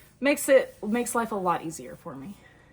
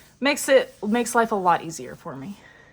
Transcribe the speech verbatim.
Makes it makes life a lot easier for me.